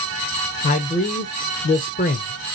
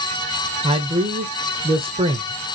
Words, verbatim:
I breathed the spring.